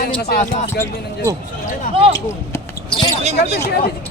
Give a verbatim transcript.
Kasi Galvin nandiyan. Oh! Galvin, si Galvin.